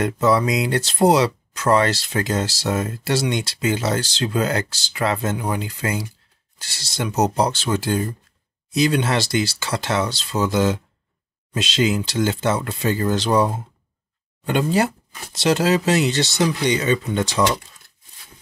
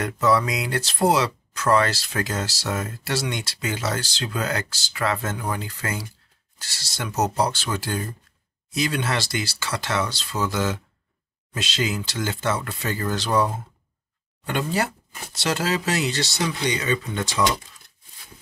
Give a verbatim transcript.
But I mean, it's for a prize figure, so it doesn't need to be like super extravagant or anything. Just a simple box will do. It even has these cutouts for the machine to lift out the figure as well. But um yeah, so to open, you just simply open the top.